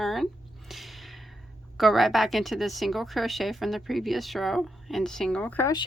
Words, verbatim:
turn, go right back into the single crochet from the previous row and single crochet.